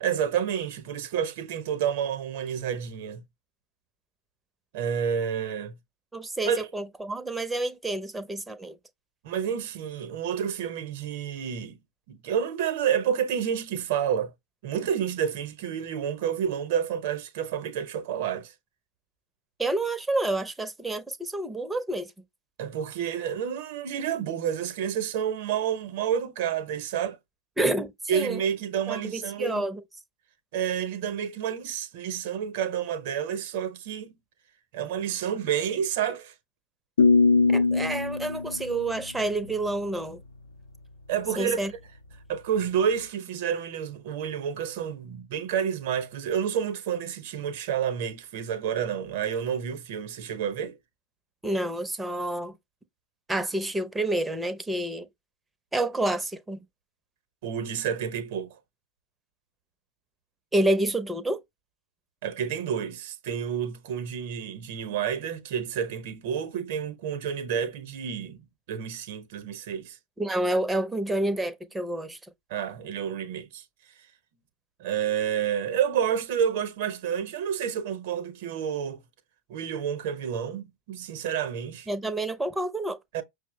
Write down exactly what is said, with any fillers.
Exatamente, por isso que eu acho que tentou dar uma humanizadinha. É, Não sei se Mas, eu concordo, mas eu entendo o seu pensamento. mas enfim, um outro filme de. que Eu não... É porque tem gente que fala. Muita gente defende que o Willy Wonka é o vilão da Fantástica Fábrica de Chocolate. Eu não acho, não. Eu acho que as crianças que são burras mesmo. É porque, não, não não diria burras, as crianças são mal, mal educadas, sabe? E ele Sim, meio que dá uma são lição, ambiciosas. é, ele dá meio que uma lis- lição em cada uma delas, só que é uma lição bem, sabe? É, é, eu não consigo achar ele vilão, não. É porque, ele- Sincero. é porque os dois que fizeram o Williams- o Willy Wonka são bem carismáticos. Eu não sou muito fã desse Timothée Chalamet que fez agora, não. Aí eu não vi o filme, você chegou a ver? Não, eu só assisti o primeiro, né? Que é o clássico. O de setenta e pouco. Ele é disso tudo? É porque tem dois. Tem o com o Gene, Gene Wilder, que é de setenta e pouco, e tem um com o Johnny Depp de dois mil e cinco, dois mil e seis. Não, é, o- é o com Johnny Depp que eu gosto. Ah, ele é o remake. É, eu gosto, eu gosto bastante. Eu não sei se eu concordo que o Willy Wonka é vilão, sinceramente. Eu também não concordo, não.